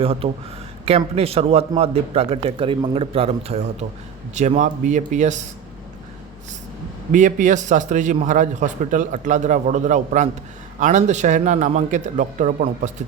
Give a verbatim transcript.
હતો। કેમ્પની શરૂઆતમાં દીપ પ્રાગટ્ય કરી મંગળ પ્રારંભ થયો હતો, જેમાં બીએપીએસ બીએપીએસ શાસ્ત્રીજી મહારાજ હોસ્પિટલ અટલાદરા વડોદરા ઉપરાંત આણંદ શહેરના નામાંકિત ડૉક્ટરો પણ ઉપસ્થિત